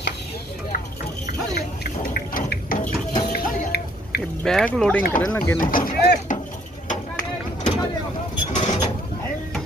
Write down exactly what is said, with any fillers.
Bag loading करने लगे ने।